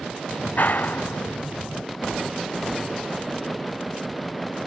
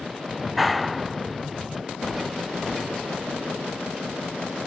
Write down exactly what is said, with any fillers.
(no speech)